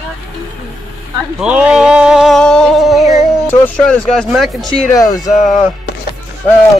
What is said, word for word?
I'm oh! So let's try this, guys. Mac and Cheetos. Uh, uh,